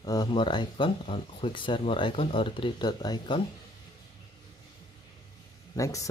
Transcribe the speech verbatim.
uh, more icon, on quick share more icon or three dot icon. Next